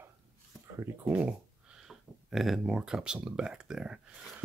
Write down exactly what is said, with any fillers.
Pretty cool. And more cups on the back there.